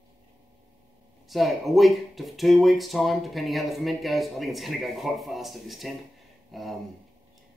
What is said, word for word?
So a week to two weeks time, depending how the ferment goes. I think it's going to go quite fast at this temp. Um,